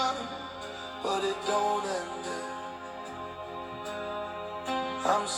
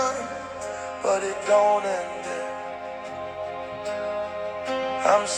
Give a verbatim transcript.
but it don't end there. I'm